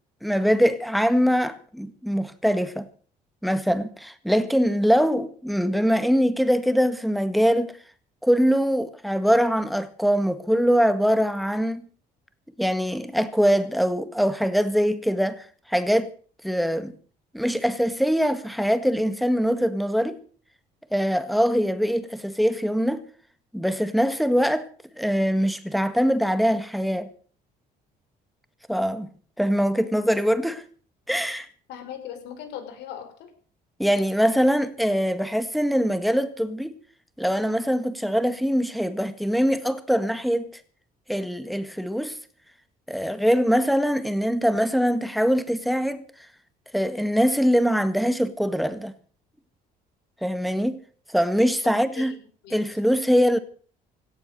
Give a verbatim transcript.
مبادئ عامة مختلفة مثلا. لكن لو بما اني كده كده في مجال كله عبارة عن ارقام وكله عبارة عن يعني اكواد او او حاجات زي كده، حاجات آه، مش اساسية في حياة الانسان من وجهة نظري. اه آه، هي بقيت اساسية في يومنا، بس في نفس الوقت آه، مش بتعتمد عليها الحياة. ف فاهمة وجهة نظري برضه. فهماكي، بس ممكن توضحيها اكتر؟ يعني مثلا آه، بحس ان المجال الطبي لو انا مثلا كنت شغالة فيه مش هيبقى اهتمامي اكتر ناحية ال- الفلوس. آه، غير مثلا ان انت مثلا تحاول تساعد آه، الناس اللي ما عندهاش القدرة لده. فاهماني؟ فمش ساعتها اوكي، ماشي. الفلوس هي